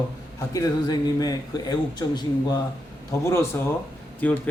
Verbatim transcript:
박기대 선생님의 그 애국 정신과 더불어서 디올피